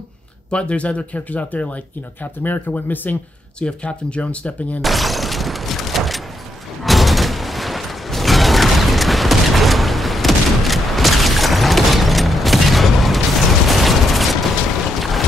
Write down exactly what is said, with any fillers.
But there's other characters out there like, you know, Captain America went missing, so you have Captain Jones stepping in.